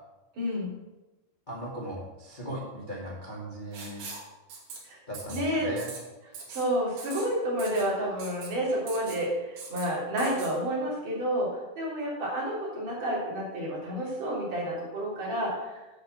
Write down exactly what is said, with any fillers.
うん。あの子もすごいみたいな感じだったんですかね。ね、そう、すごいとまでは多分ね、そこまで、まあ、ないとは思いますけど、でもやっぱあの子と仲良くなってれば楽しそうみたいなところから